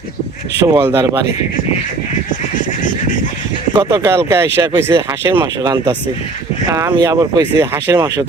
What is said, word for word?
সুবলদার বাড়ি। গতকালকে আইসা কইছে হাঁসের মাংস রান্তাছি, আমি আবার কইছি হাঁসের মাংস